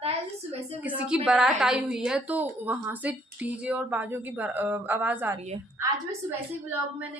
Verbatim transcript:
किसी की बारात आई हुई है तो वहाँ से डीजे और बाजों की आवाज आ रही है। आज मैं सुबह से व्लॉग में